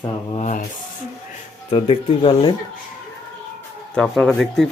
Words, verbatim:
সাবাস। তো দেখতেই পারলেন, তো আপনারা দেখতেই